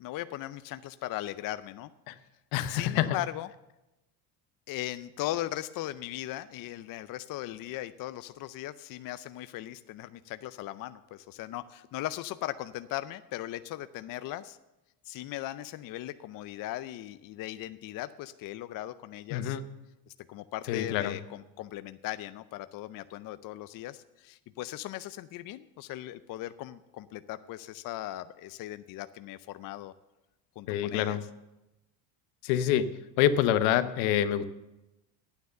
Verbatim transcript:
me voy a poner mis chanclas para alegrarme, ¿no? Sin embargo, en todo el resto de mi vida y el, el resto del día y todos los otros días, sí me hace muy feliz tener mis chanclas a la mano, pues, o sea, no, no las uso para contentarme, pero el hecho de tenerlas sí me dan ese nivel de comodidad y, y de identidad, pues, que he logrado con ellas, Ujú. este, como parte Sí, claro. de com- complementaria, ¿no? Para todo mi atuendo de todos los días. Y pues eso me hace sentir bien, o sea, el, el poder com- completar, pues, esa, esa identidad que me he formado junto Sí, con ellas. claro. Sí, sí, sí. Oye, pues la verdad, eh, me